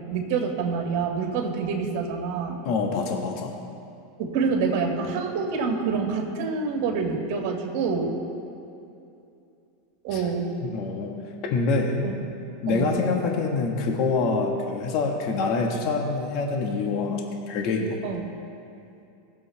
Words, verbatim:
느껴졌단 말이야. 물가도 되게 비싸잖아. 어, 맞아, 맞아. 어, 그래서 내가 약간 한국이랑 그런 같은 거를 느껴가지고, 어, 어, 근데 내가 어, 생각하기에는 그거와 그 회사, 그 나라에 투자해야 되는 이유와 별개인 것 같아. 어.